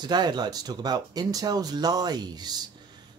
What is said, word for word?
Today I'd like to talk about Intel's lies.